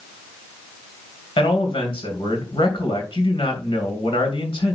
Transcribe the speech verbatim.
At all events, Edward, recollect you do not know what are the intentions